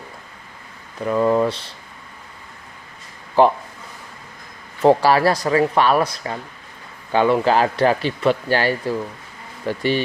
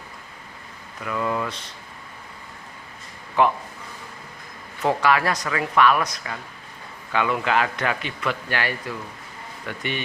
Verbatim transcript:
Terus kok vokalnya sering fals kan kalau nggak ada keyboardnya itu. Jadi